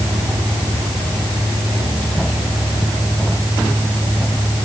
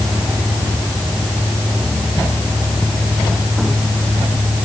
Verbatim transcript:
(no speech)